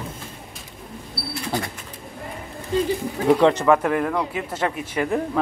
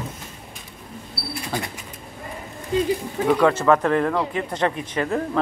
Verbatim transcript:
Bu ko'rchi batareylarni olib kelib tashlab ketishadi.